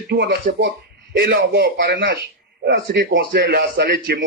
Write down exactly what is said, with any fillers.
tout le monde dans ses potes. Et là, on va au parrainage. Là, ce qui concerne la salée Timo.